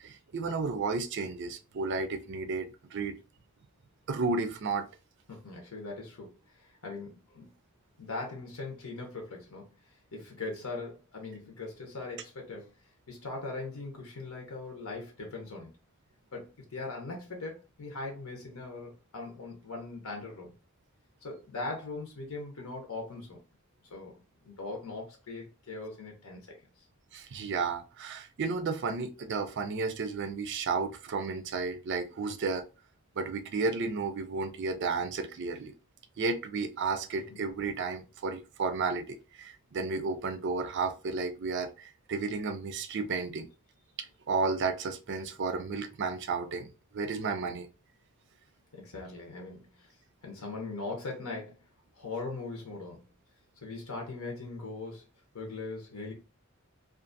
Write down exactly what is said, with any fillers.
Even our voice changes, polite if needed, read, rude if not. Mhm. Actually, that is true. I mean, that instant cleanup reflex, no? If guests are, I mean, if guests are expected, we start arranging cushion like our life depends on it. But if they are unexpected, we hide mess in our on, on one random room. So that rooms became do not open zone. So door knocks create chaos in a ten seconds. Yeah. You know the funny the funniest is when we shout from inside like who's there, but we clearly know we won't hear the answer clearly. Yet we ask it every time for formality. Then we open door halfway like we are revealing a mystery painting. All that suspense for a milkman shouting, "Where is my money?" Exactly. I mean, and someone knocks at night, horror movies mode on. So we start imagining ghosts, burglars,